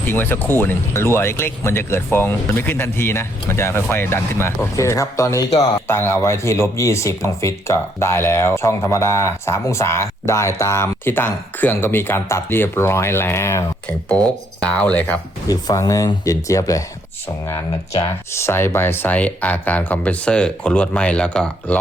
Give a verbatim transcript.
ทิ้งไว้สักครู่หนึ่งรั่วเล็กๆมันจะเกิดฟองมันไม่ขึ้นทันทีนะมันจะค่อยๆดันขึ้นมาโอเคครับตอนนี้ก็ตั้งเอาไว้ที่ลบยี่สิบต้องฟิตก็ได้แล้วช่องธรรมดาสามองศาได้ตามที่ตั้งเครื่องก็มีการตัดเรียบร้อยแล้วแข็งโป๊กเอาเลยครับอีกฝั่งนึงเย็นเจี๊ยบเลยส่งงานนะจ๊ะไซส์บายไซส์อาการคอมเพรสเซอร์ขนลวดไหมแล้วก็